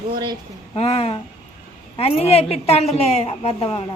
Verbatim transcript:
అన్ని చేపిస్తాండులే అబద్ధం.